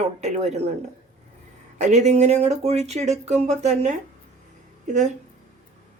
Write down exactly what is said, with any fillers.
ഒട്ടൽ വരുന്നുണ്ട്. അതിലിതിങ്ങനെ അങ്ങോട്ട് കുഴിച്ചെടുക്കുമ്പോൾ തന്നെ ഇത്